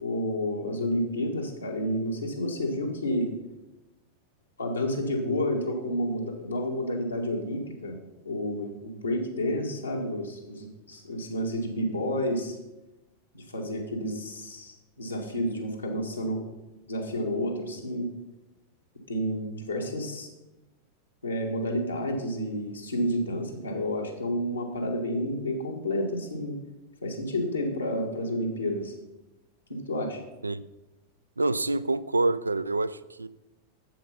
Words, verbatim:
o, as Olimpíadas, cara, e não sei se você viu que a dança de rua entrou como uma moda- nova modalidade olímpica, o, o break dance, sabe? Os, os, esse lance de b-boys, de fazer aqueles desafios de um ficar dançando, desafiando o outro, assim. Tem diversas é, modalidades e estilos de dança, cara. Eu acho que é uma parada bem, bem completa, assim. Faz sentido ter ido para as Olimpíadas. O que que tu acha? Sim. Não, sim, eu concordo, cara. Eu acho que